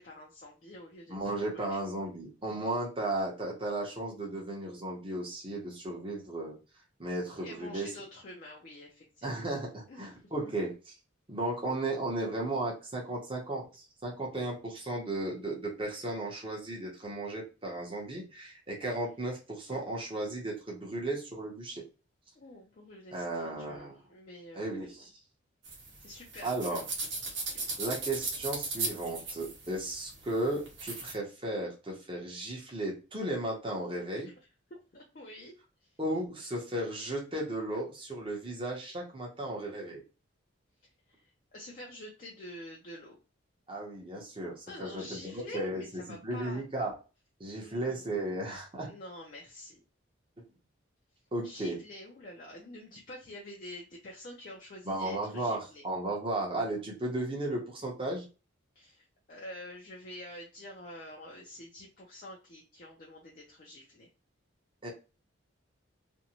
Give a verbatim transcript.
par un zombie au lieu de tuer Mangé par un toi-même. zombie. Au moins, t'as, t'as, t'as la chance de devenir zombie aussi et de survivre, euh, mais être Et brûlé. manger d'autres humains, oui, effectivement. Ok. Donc, on est, on est vraiment à cinquante cinquante. cinquante et un pour cent de, de, de personnes ont choisi d'être mangées par un zombie et quarante-neuf pour cent ont choisi d'être brûlées sur le bûcher. Oh, brûler, c'est très Euh, dur. Mais eh euh, oui. c'est super. Alors, la question suivante. Est-ce que tu préfères te faire gifler tous les matins au réveil Oui. ou se faire jeter de l'eau sur le visage chaque matin au réveil? Se faire jeter de, de l'eau. Ah oui, bien sûr, se Ah faire non, jeter de l'eau, gifler, c'est mais c'est- ça va c'est plus pas. délicat. Gifler, c'est... Non, merci. Ok, Gifler, oulala. Ne me dis pas qu'il y avait des, des personnes qui ont bah, choisi on va d'être voir, giflées. on va voir. Allez, tu peux deviner le pourcentage? Euh, je vais euh, dire euh, c'est dix pour cent qui, qui ont demandé d'être giflés.